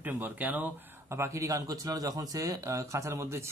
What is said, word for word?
September. কেন পাখিটি গান করছিল না? যখন সে খাঁচার মধ্যে